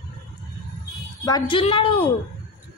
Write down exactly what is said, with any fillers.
బజ్జున్నాడు.